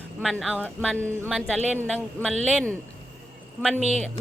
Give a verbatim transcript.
มันเอามันมันจะเล่นมันเล่นมันมี